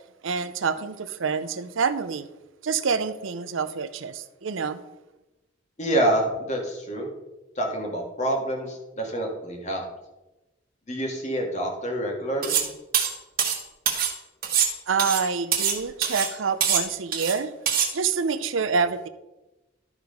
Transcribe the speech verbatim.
and talking to friends and family. Just getting things off your chest, you know. Yeah, that's true. Talking about problems definitely helps. Do you see a doctor regularly? I do check up once a year just to make sure everything.